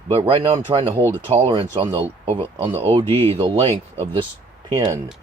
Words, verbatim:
But right now I'm trying to hold a tolerance on the over on the O D, the length of this pin.